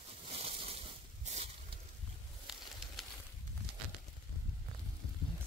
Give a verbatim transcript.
(no speech)